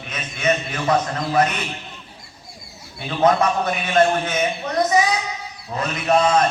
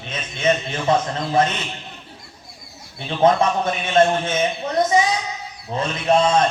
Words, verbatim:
Yes yes દેવપા સનમવાડી બીજું કોણ પાકું કરીને લાવ્યું છે? બોલો સર. બોલ વિકાસ.